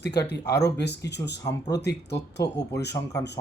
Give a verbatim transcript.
পত্রিকাটি আরও বেশ কিছু সাম্প্রতিক তথ্য ও পরিসংখ্যান